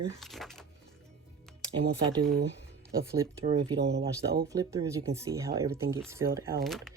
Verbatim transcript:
And once I do a flip through, if you don't want to watch the old flip throughs, you can see how everything gets filled out.